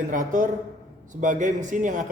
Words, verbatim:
generator sebagai mesin yang akan